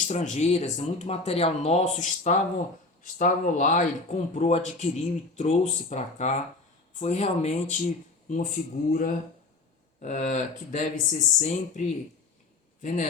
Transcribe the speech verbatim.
estrangeiras, muito material nosso estavam, estavam lá, ele comprou, adquiriu e trouxe para cá. Foi realmente uma figura uh, que deve ser sempre venerada.